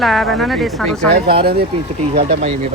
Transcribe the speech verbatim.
ਲਾਇਆ ਵਾ ਇਹਨਾਂ ਨੇ ਰੇਸਾਂ ਤੋਂ ਸਾਰੇ ਸਾਰਿਆਂ ਦੇ ਟੀ-ਸ਼ਰਟਾਂ ਪਾਈ